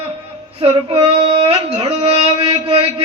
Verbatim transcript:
સરપંચ ઘડવા આવે કોઈ